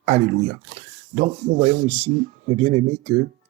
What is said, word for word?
Alléluia. Donc, nous voyons ici, mes bien-aimés, que